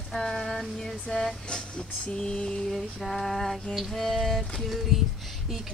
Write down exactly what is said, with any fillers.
aan je zij. Ik zie je graag en heb je lief. Ik